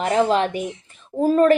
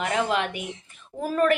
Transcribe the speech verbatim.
மறவாதே. உன்னுடைய